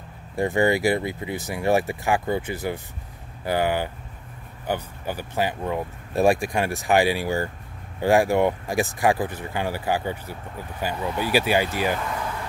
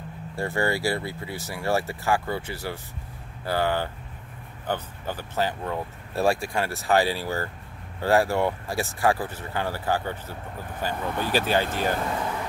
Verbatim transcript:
They're very good at reproducing. They're like the cockroaches of, uh, of, of the plant world. They like to kind of just hide anywhere. Or that, though, I guess cockroaches are kind of the cockroaches of, of the plant world, but you get the idea.